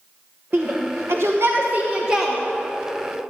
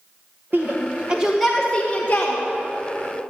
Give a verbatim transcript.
And you'll never see me again.